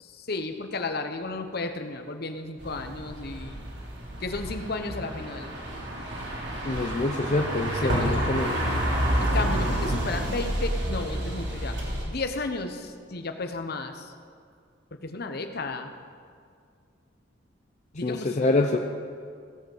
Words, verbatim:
Sí, porque a la larga uno no puede terminar volviendo en cinco años y que son cinco años a la final. No es mucho, ¿cierto? Sí, en cambio, si superan veinte, no, veinte es mucho ya. diez años, sí, ya pesa más. Porque es una década. Digamos, no sé saber eso.